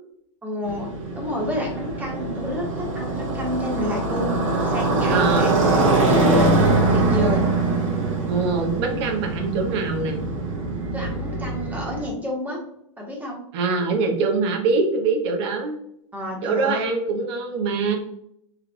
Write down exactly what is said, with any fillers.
Ồ, đúng rồi, với lại bánh căn tui rất thích ăn bánh căn chanh lạc luôn, sáng ngày Ờ. nè, tuyệt vời. Ồ, bánh căn bà ăn chỗ nào nè? Tui ăn bánh căn ở nhà chung á, bà biết hông? À, ở nhà chung hả? Biết, tui biết chỗ đó. Ờ, Chỗ đó trời ơi! ăn cũng ngon mà.